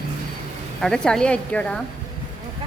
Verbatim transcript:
അവിടെ ചളിയായിരിക്കോടാ.